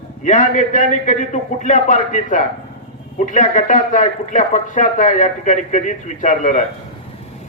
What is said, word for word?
या नेत्यांनी कधी तू कुठल्या पार्टीचा, कुठल्या गटाचा आहे, कुठल्या पक्षाचा आहे या ठिकाणी कधीच विचारलं नाही.